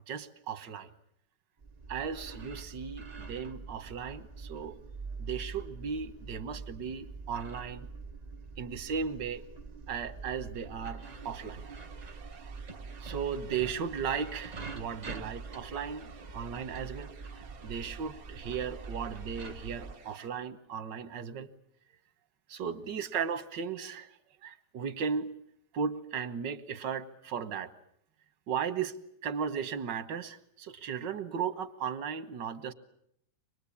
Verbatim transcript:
just offline. As you see them offline, so they should be, they must be online in the same way a- as they are offline. So they should like what they like offline, online as well. They should hear what they hear offline, online as well. So these kind of things we can put and make effort for that. Why this conversation matters? So children grow up online, not just